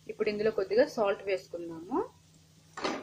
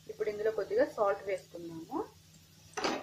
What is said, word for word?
ఇప్పుడు ఇందులో కొద్దిగా సాల్ట్ వేసుకుందాము.